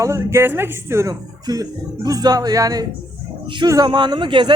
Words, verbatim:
Gezmek istiyorum. Şu, bu yani şu zamanımı gezer.